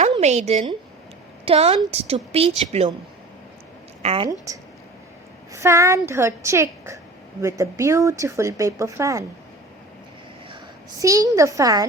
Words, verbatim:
young maiden turned to peach bloom and fanned her cheek with a beautiful paper fan. Seeing the fan,